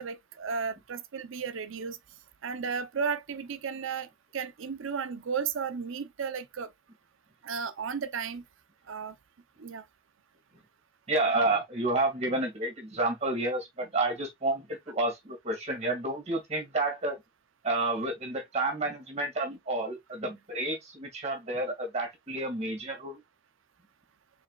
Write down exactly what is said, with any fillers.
like uh, trust will be uh, reduced, and uh, proactivity can uh, can improve and goals are meet uh, like uh, uh, on the time. uh, yeah. Yeah, uh, you have given a great example, yes, but I just wanted to ask you a question here. Don't you think that uh, uh, within the time management and all, uh, the breaks which are there, uh, that play a major role?